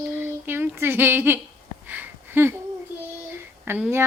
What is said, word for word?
김치. 김치. 안녕.